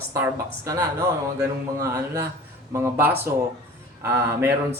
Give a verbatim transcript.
Starbucks ka na, no? Mga ganung mga ano na, mga baso, uh, meron